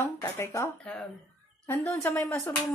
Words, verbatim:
Tatay ko? Um, nandun sa may mushroom.